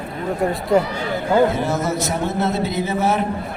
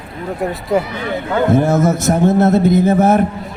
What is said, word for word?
Burada işte. Herhalde Sam'ın adı birime var.